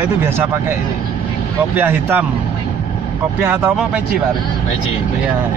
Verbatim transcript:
Itu biasa pakai ini kopiah hitam, kopiah atau apa peci Pak? Peci. Iya.